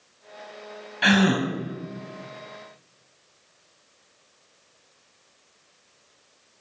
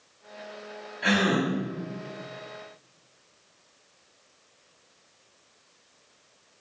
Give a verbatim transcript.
(no speech)